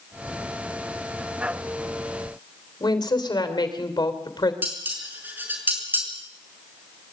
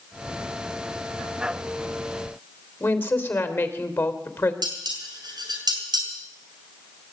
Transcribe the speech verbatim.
We insisted on making both the pr